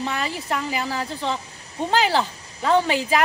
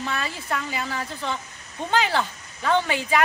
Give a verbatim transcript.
妈一商量呢，就说不卖了，然后每家。